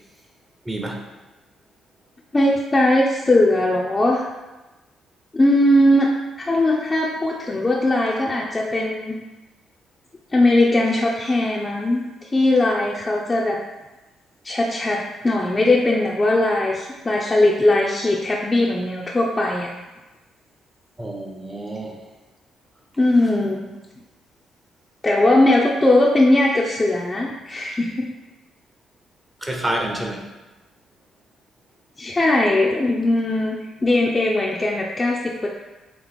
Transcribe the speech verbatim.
มีปะไม่ใช่เสือเหรออืมถ้าถ้าพูดถึงลวดลายก็อาจจะเป็นอเมริกันช็อตแฮร์มั้งที่ลายเขาจะแบบชัดๆหน่อยไม่ได้เป็นแบบว่าลายลายสลิดลายขีดแท็บบี้แบบแนวทั่วไปอ่ะอ๋ออืมแต่ว่าแมวทุกตัวก็เป็นญาติกับเสือนะคล้ายๆกันใช่ไหมใช่อืม ดี เอ็น เอ เอเหมือนกันแบบเก้าสิบ